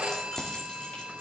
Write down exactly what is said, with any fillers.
(no speech)